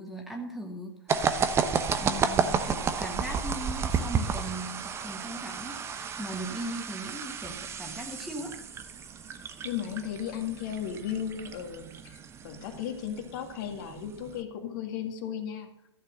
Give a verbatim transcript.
rồi ăn thử. Cảm giác sau một tuần căng thẳng mà được đi như thế kiểu cảm giác nó chill á. Nhưng mà em thấy đi ăn theo review ở, ở các clip trên TikTok hay là YouTube cũng hơi hên xui nha.